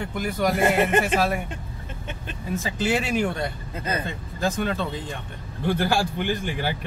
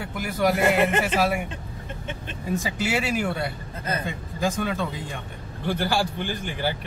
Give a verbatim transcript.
Police वाले इनसे साल इनसे क्लियर ही नहीं हो रहा है। दस मिनट हो गई यहाँ पे। गुजरात पुलिस लिख रहा है।